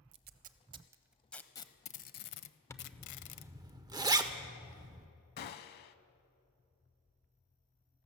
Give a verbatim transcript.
(no speech)